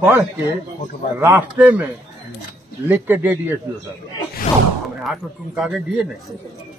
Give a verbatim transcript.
पढ़ के रास्ते में लिख के दे दिए सी। हमें हाथ में तुम कागज दिए नहीं।